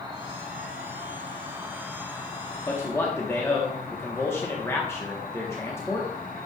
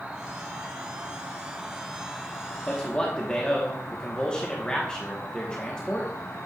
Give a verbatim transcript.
But to what did they owe the convulsion and rapture of their transport?